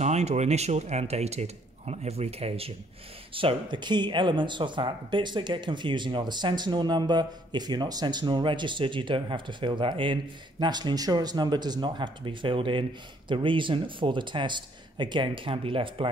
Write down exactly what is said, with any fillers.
signed or initialed and dated on every occasion. So the key elements of that, the bits that get confusing are the Sentinel number. If you're not Sentinel registered, you don't have to fill that in. National insurance number does not have to be filled in. The reason for the test, again, can be left blank.